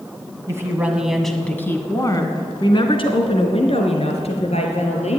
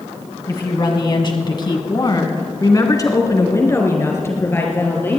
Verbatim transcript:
If you run the engine to keep warm, remember to open a window enough to provide ventilation